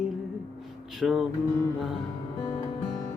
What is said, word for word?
좀 마